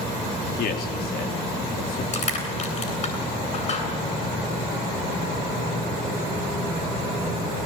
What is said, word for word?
Yes, he said.